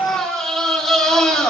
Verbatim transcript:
(no speech)